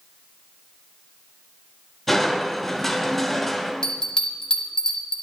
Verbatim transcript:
(no speech)